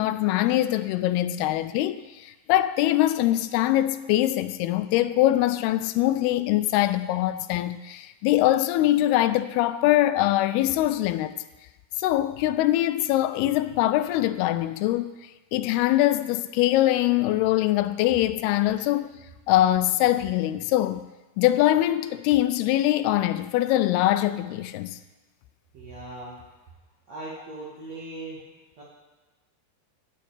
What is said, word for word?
not manage the Kubernetes directly, but they must understand its basics. You know, their code must run smoothly inside the pods, and they also need to write the proper uh, resource limits. So, Kubernetes uh, is a powerful deployment tool. It handles the scaling, rolling updates, and also uh, self healing. So, deployment teams rely on it for the large applications. Yeah, I totally